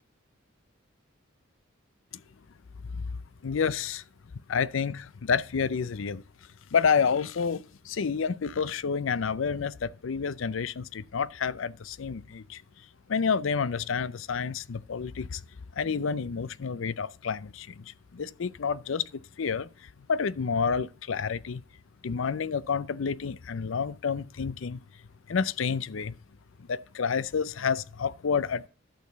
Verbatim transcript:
Yes, I think that fear is real. But I also see young people showing an awareness that previous generations did not have at the same age. Many of them understand the science, the politics, and even emotional weight of climate change. They speak not just with fear, but with moral clarity, demanding accountability and long term thinking in a strange way. That crisis has awkward at